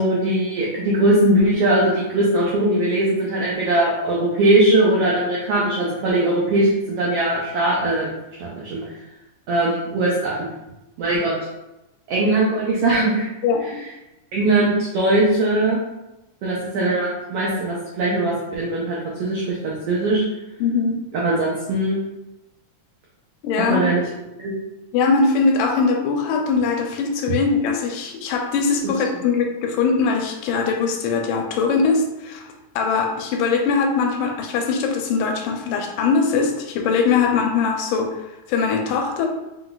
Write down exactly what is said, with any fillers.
So die die größten Bücher, also die größten Autoren, die wir lesen, sind halt entweder europäische oder halt amerikanische. Also vor allem europäisch sind dann ja Staat, äh, Staaten, ja schon, ähm, U S A, mein Gott, England wollte ich sagen. Ja. England, Deutsche, so das ist ja das meiste, was vielleicht noch was, wenn man halt Französisch spricht, Französisch. Mhm. Aber ansonsten ja. Kann man ja nicht. Ja, man findet auch in der Buchhaltung leider viel zu wenig. Also ich, ich habe dieses Buch jetzt zum Glück gefunden, weil ich gerade wusste, wer die Autorin ist. Aber ich überlege mir halt manchmal, ich weiß nicht, ob das in Deutschland vielleicht anders ist, ich überlege mir halt manchmal auch so für meine Tochter,